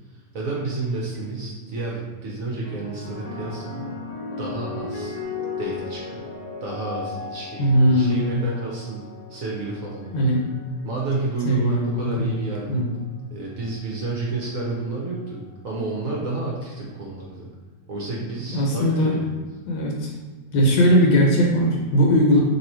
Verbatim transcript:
Neden bizim neslimiz diğer bizden önce gelen nesillere kıyasla daha az date çıkıyor? Daha az ilişki. İlişki Hmm, girmekten kalsın sevgili falan. hani Madem ki bu uygulamalar bu kadar iyi bir yardım, hı, e, biz bizden önceki nesillerde bunlar yoktu. Ama onlar daha aktifti bu konularda. Oysa ki biz aslında takip evet. Ya şöyle bir gerçek var. Bu uygulama